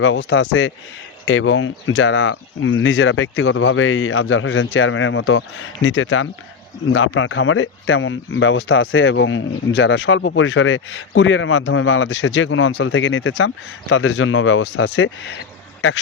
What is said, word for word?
ব্যবস্থা আছে এবং যারা নিজেরা ব্যক্তিগতভাবে এই আফজাল হোসেন চেয়ারম্যানের মতো নিতে চান আপনার খামারে তেমন ব্যবস্থা আছে এবং যারা স্বল্প পরিসরে কুরিয়ারের মাধ্যমে বাংলাদেশের যে কোনো অঞ্চল থেকে নিতে চান তাদের জন্য ব্যবস্থা আছে।